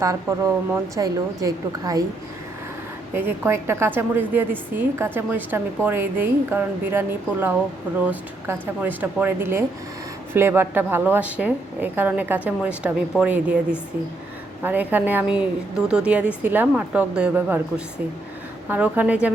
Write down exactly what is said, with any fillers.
তারপরও মন চাইলো যে একটু খাই। এই যে কয়েকটা কাঁচামরিচ দিয়ে দিচ্ছি, কাঁচামরিচটা আমি পরেই দিই, কারণ বিরিয়ানি, পোলাও, রোস্ট কাঁচামরিচটা পরে দিলে ফ্লেভারটা ভালো আসে, এই কারণে কাঁচামরিচটা আমি পরেই দিয়ে দিচ্ছি। আর এখানে আমি দুধও দিয়ে দিছিলাম আর টক দইও ব্যবহার করছি। আর ওখানে যে